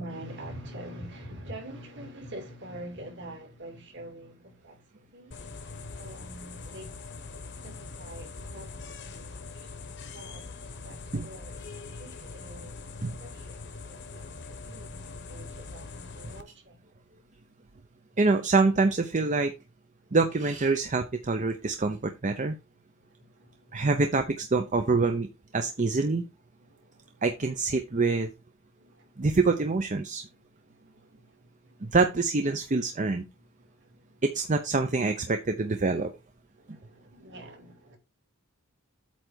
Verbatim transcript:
Mind atom. Geometry is a spark that, by showing complexity, um, they simplify complexity that explore institutional structures like rules and geometry blockchain. You know, sometimes I feel like documentaries help me tolerate discomfort better. Heavy topics don't overwhelm me as easily. I can sit with difficult emotions. That resilience feels earned. It's not something I expected to develop. Yeah.